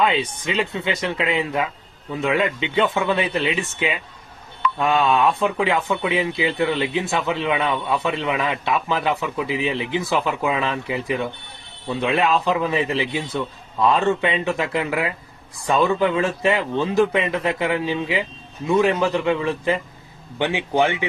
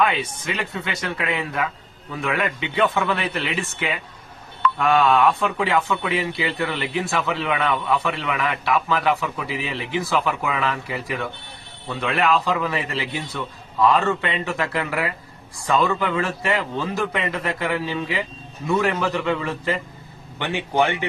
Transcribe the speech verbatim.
Hi, Srilakshmi fashion ಕಡೆಯಿಂದ ಒಂದೊಳ್ಳೆ big offer ಬಂದೈತೆ ಲೇಡೀಸ್ಗೆ. ಆಫರ್ ಕೊಡಿ ಆಫರ್ ಕೊಡಿ ಅಂತ ಕೇಳ್ತಿರೋ. ಲೆಗ್ಗಿನ್ಸ್ ಆಫರ್ ಇಲ್ವಣ ಆಫರ್ ಇಲ್ವಣ ಟಾಪ್ ಮಾತ್ರ ಆಫರ್ ಕೊಟ್ಟಿದೀಯ, ಲೆಗ್ಗಿನ್ಸ್ ಆಫರ್ ಕೊಡೋಣ ಅಂತ ಕೇಳ್ತಿರೋ. ಒಂದೊಳ್ಳೆ ಆಫರ್ ಬಂದೈತೆ ಲೆಗ್ಗಿನ್ಸು. ಆರು ಪ್ಯಾಂಟು ತಕೊಂಡ್ರೆ ಸಾವಿರ ರೂಪಾಯಿ ಬೀಳುತ್ತೆ, ಒಂದು ಪ್ಯಾಂಟ್ ತಕೊಂಡ್ರೆ ನಿಮ್ಗೆ ನೂರ ಎಂಬತ್ತು ರೂಪಾಯಿ ಬೀಳುತ್ತೆ. ಬನ್ನಿ, ಕ್ವಾಲಿಟಿ